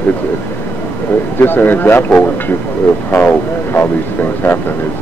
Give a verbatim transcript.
It's uh, just an example of how how these things happen is